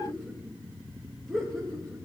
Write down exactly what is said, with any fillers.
(no speech)